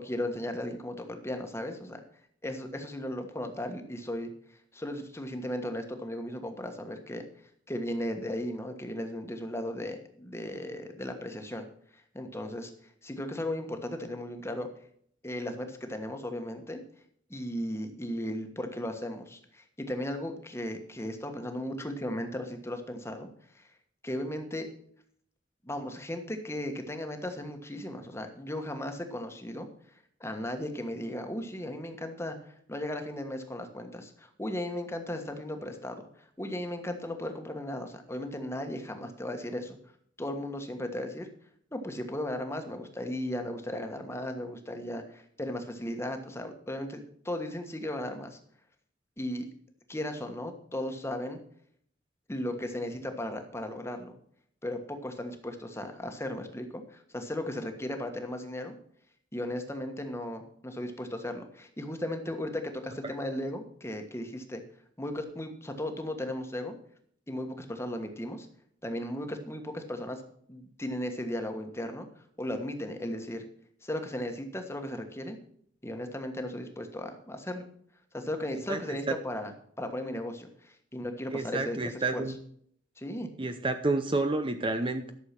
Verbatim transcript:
quiero enseñarle a alguien cómo toco el piano, ¿sabes? O sea, eso, eso sí lo, lo puedo notar y soy, soy suficientemente honesto conmigo mismo como para saber que, que viene de ahí, ¿no? Que viene desde un, desde un lado de, de, de la apreciación. Entonces, sí creo que es algo muy importante tener muy bien claro eh, las metas que tenemos, obviamente, y, y el por qué lo hacemos. Y también algo que, que he estado pensando mucho últimamente, no sé si tú lo has pensado, que obviamente, vamos, gente que, que tenga metas hay muchísimas. O sea, yo jamás he conocido a nadie que me diga, uy, sí, a mí me encanta no llegar a fin de mes con las cuentas. Uy, a mí me encanta estar pidiendo prestado. Uy, a mí me encanta no poder comprarme nada. O sea, obviamente nadie jamás te va a decir eso. Todo el mundo siempre te va a decir, no, pues si puedo ganar más, me gustaría, me gustaría ganar más, me gustaría tener más facilidad. O sea, obviamente todos dicen, sí quiero ganar más. Y quieras o no, todos saben lo que se necesita para, para lograrlo, pero pocos están dispuestos a, a hacerlo, ¿me explico? O sea, hacer lo que se requiere para tener más dinero y honestamente no, no estoy dispuesto a hacerlo. Y justamente ahorita que tocaste el tema del ego, que, que dijiste, muy, muy, o sea, todo el mundo tenemos ego y muy pocas personas lo admitimos, también muy, muy pocas personas tienen ese diálogo interno o lo admiten, es decir, sé lo que se necesita, sé lo que se requiere y honestamente no estoy dispuesto a, a hacerlo. O sea, sé lo que, sé lo que se necesita para, para poner mi negocio y no quiero pasar ese, Exacto, y ese está, esfuerzo. Sí, y está tú solo, literalmente.